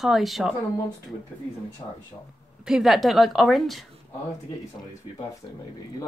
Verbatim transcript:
pie shop. What kind of monster would put these in a charity shop? People that don't like orange. I'll have to get you some of these for your birthday, maybe. You like